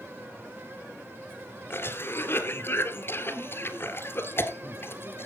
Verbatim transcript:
(no speech)